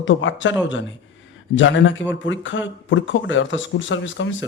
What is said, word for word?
তো বাচ্চারাও জানে, জানে না কেবল পরীক্ষা পরীক্ষকরা অর্থাৎ স্কুল সার্ভিস কমিশন,